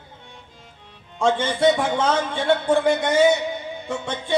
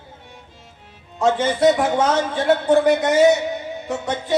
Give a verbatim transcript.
और जैसे भगवान जनकपुर में गए तो बच्चे